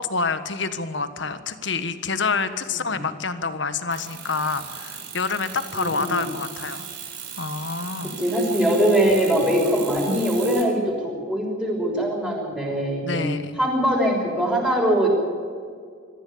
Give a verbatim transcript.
좋아요. 되게 좋은 것 같아요. 특히 이 계절 특성에 맞게 한다고 말씀하시니까 여름에 딱 바로 와닿을 것 같아요. 아, 그치. 사실 여름에 막 메이크업 많이 오래 하기도 덥고 힘들고 짜증나는데 네. 한 번에 그거 하나로